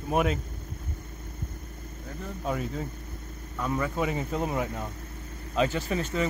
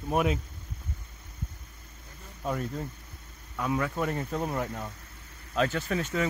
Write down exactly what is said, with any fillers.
Good morning. How are you doing? I'm recording and filming right now. I just finished doing